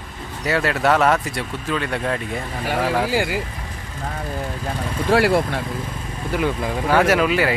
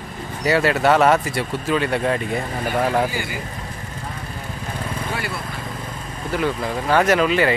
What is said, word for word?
ದೇವ್ರದೇಡು ದಾಲ ಆತಿಜ ಕುದ್ರೋಳಿದ ಗಾಡಿಗೆ ನಾನು ದಾಲ ಕುದ್ರೋಳಿಗೆ ಹೋಗ್ನಾಗ ಕುದ್ರೋಳಿಗೆ ಹೋಗ್ನಾಗ ನಾ ಜನ ಉಳ್ಳೇ